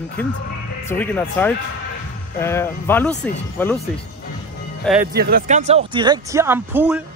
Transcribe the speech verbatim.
Ein Kind, zurück in der Zeit. Äh, war lustig, war lustig. Äh, das Ganze auch direkt hier am Pool.